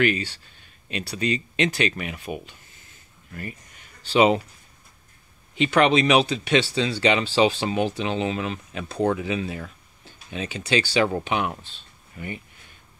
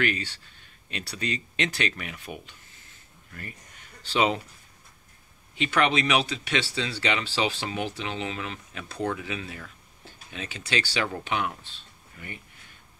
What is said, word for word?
degrees into the intake manifold, right? So he probably melted pistons, got himself some molten aluminum, and poured it in there, and it can take several pounds, right?